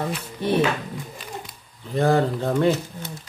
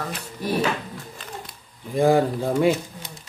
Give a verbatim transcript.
Ang skin. Ayan, ang dami.